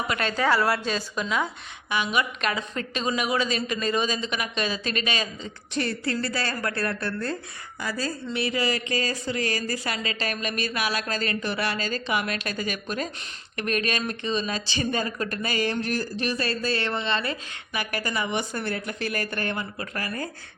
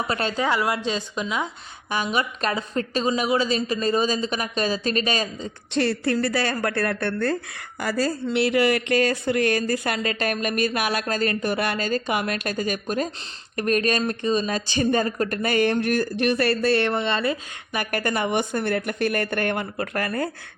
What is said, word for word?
ఒకటైతే అలవాటు చేసుకున్నా. ఇంకో కడుపు ఫిట్గా ఉన్న కూడా తింటున్నా. ఈరోజు ఎందుకో నాకు తిండి దయం తిండి దయం పట్టినట్టుంది. అది మీరు ఎట్లా చేస్తారు, ఏంది సండే టైంలో మీరు నాలుగున తింటారా అనేది కామెంట్లు అయితే చెప్పురే. ఈ వీడియో మీకు నచ్చింది అనుకుంటున్నా. ఏం జ్యూ జ్యూస్ అయిందో ఏమో కానీ నాకైతే నవ్వు వస్తుంది. మీరు ఎట్లా ఫీల్ అవుతారో ఏమనుకుంటారా అని.